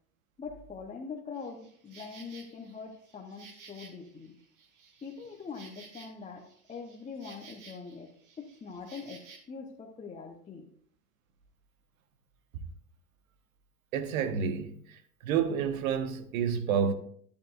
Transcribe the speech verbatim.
But following the crowd blindly can hurt someone so deeply. People need to understand that everyone is doing it. It's not an excuse for cruelty. Exactly. Group influence is powerful.